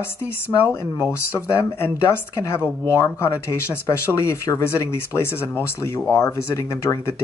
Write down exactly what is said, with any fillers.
dusty smell in most of them, and dust can have a warm connotation, especially if you're visiting these places, and mostly you are visiting them during the day.